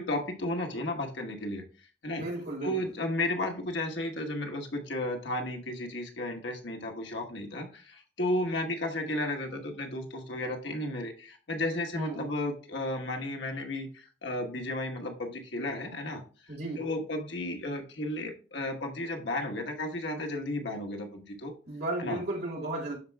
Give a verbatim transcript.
Topic तो होना चाहिए ना बात करने के लिए, है ना? बिल्कुल, तो बिल्कुल। जब मेरे पास भी कुछ ऐसा ही था जब मेरे पास कुछ अ, था नहीं, किसी चीज़ का इंटरेस्ट नहीं था, कोई शौक नहीं था, तो मैं भी काफ़ी अकेला रहता था, तो उतने दोस्त-वोस्त वगैरह थे नहीं मेरे। मैं जैसे-जैसे मतलब हुँ। अ, मानिए मैंने भी अ, बीजीएमआई मतलब पबजी खेला है, है ना? जी। तो पबजी अ, खेलने अ, पबजी जब बैन हो गया था, काफ़ी ज़्यादा जल्दी ही बैन हो गया था पबजी तो, बल है ना? बिल्कुल, बिल्कुल, बहुत जल्द